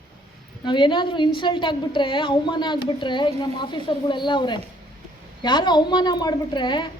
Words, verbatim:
ನಾವೇನಾದರೂ ಇನ್ಸಲ್ಟ್ ಆಗಿಬಿಟ್ರೆ, ಅವಮಾನ ಆಗಿಬಿಟ್ರೆ, ಈಗ ನಮ್ಮ ಆಫೀಸರ್ಗಳೆಲ್ಲ ಅವರೇ, ಯಾರು ಅವಮಾನ ಮಾಡಿಬಿಟ್ರೆ